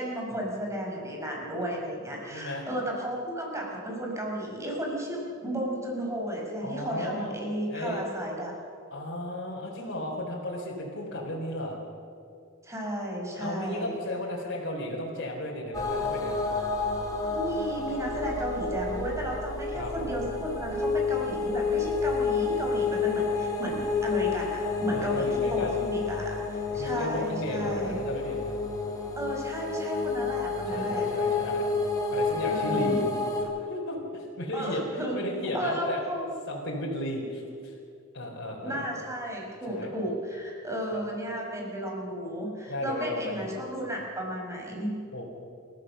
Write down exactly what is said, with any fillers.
บางคนแสดงอยู่ในนั้นด้วยอะไรอย่างเงี้ยเออแต่เพราะว่าผู้กำกับเขาเป็นคนเกาหลีคนที่ชื่อบงจุนโฮเนี่ยแสดงที่เขาทำไอ้ Parasite อะอ๋อจริงเหรอคนทำ Parasite เป็นผู้กำกับเรื่องนี้เหรอใช่ใช่ไม่ยิ่งก็แสดงว่านักแสดงเกาหลีก็ต้องแจมด้วยเนี่ยเดี๋ยวมีมีนักแสดงเกาหลีแจมด้วยแต่เราจำได้แค่คนเดียวซึ่งคนนั้นเขาเป็นเกาหลีที่แบบไม่ใช่เกาหลีเกาหลีมันเป็นเหมือนเหมือนอเมริกันอะเหมือนเกาหลีที่โตที่อเมริกาใช่ใช่เออใช่ใช่คนนั้นแหละคนนั้นแหละอะไรสักอย่างชื่อลีไม่ได้เขียนไม่ได้เขียนแต่ something with Lee น่าใช่ถูกถูกเออเนี่ยเป็นไปลองดูเราเป็นเองนะชอบดูหนังประมาณไหน